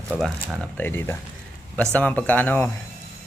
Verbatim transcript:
pa ba? Hanap tayo dito. Basta man pagka ano,